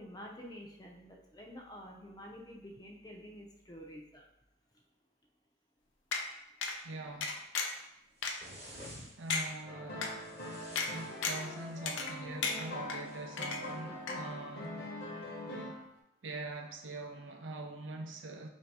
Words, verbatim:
Imagination, that's when uh, humanity began telling its stories. Yeah. Uh, thousands of years ago, some uh, perhaps a, wom- a woman's uh,